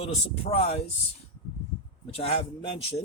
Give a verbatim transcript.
little surprise, which I haven't mentioned.